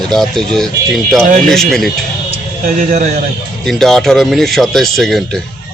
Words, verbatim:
রাতে যে তিনটা উনিশ মিনিট তিনটা আঠারো মিনিট সাতাইশ সেকেন্ডে